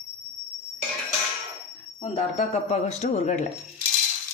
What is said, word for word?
ಒಂದು ಅರ್ಧ ಕಪ್ ಆಗೋಷ್ಟು ಹುರ್ಗಡ್ಲೆ,